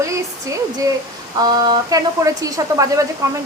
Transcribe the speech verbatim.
বলে এসছে যে কেন করেছিস, এত বাজে বাজে কমেন্ট